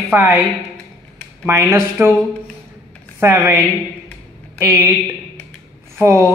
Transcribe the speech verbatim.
five, minus two, seven, eight, four,